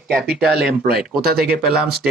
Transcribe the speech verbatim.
Capital employed কোথা থেকে পেলাম?